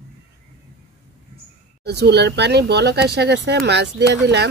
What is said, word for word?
ঝোলের পানি বলক আইসা গেছে, মাছ দিয়ে দিলাম।